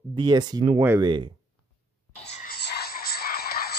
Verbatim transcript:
diecinueve.